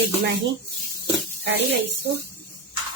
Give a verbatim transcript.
ઘીમાં કાઢી લઈશું.